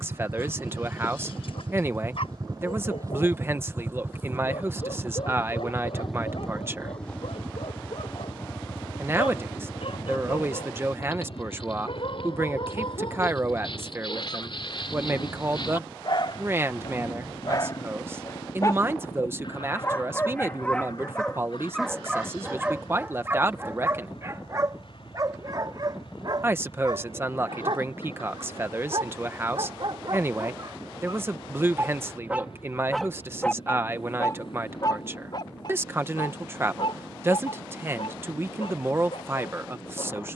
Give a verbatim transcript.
six feathers into a house. Anyway, there was a blue pencil-y look in my hostess's eye when I took my departure. And nowadays, there are always the Johannes bourgeois who bring a Cape to Cairo atmosphere with them, what may be called the grand manner, I suppose. In the minds of those who come after us, we may be remembered for qualities and successes which we quite left out of the reckoning. I suppose it's unlucky to bring peacock's feathers into a house. Anyway, there was a blue pencil-y look in my hostess's eye when I took my departure. This continental travel doesn't tend to weaken the moral fiber of the social